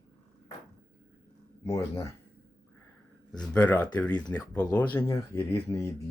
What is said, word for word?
можна збирати в різних положеннях і різної